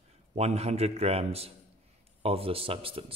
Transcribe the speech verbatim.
one hundred grams of the substance.